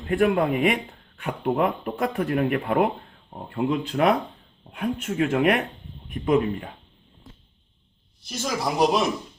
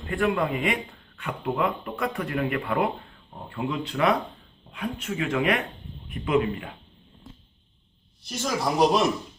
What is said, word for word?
회전 방향의 각도가 똑같아지는 게 바로 어, 경근추나 환추 교정의 기법입니다. 시술 방법은